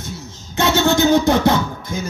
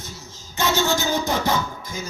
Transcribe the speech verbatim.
Kaji kuti mutoto.